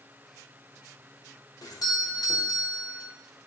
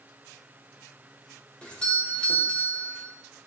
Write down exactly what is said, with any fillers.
(no speech)